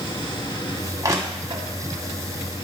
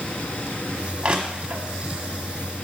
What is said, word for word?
(no speech)